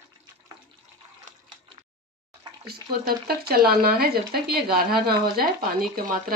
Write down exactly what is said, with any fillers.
इसको तब तक चलाना है जब तक ये गाढ़ा ना हो जाए, पानी की मात्रा